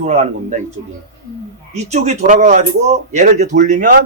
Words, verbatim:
돌아가는 겁니다. 이쪽이. 이쪽이 돌아가가지고 얘를 이제 돌리면